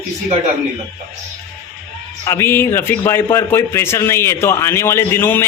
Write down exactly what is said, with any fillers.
किसी का डर नहीं लगता। अभी रफीक भाई पर कोई प्रेशर नहीं है, तो आने वाले दिनों में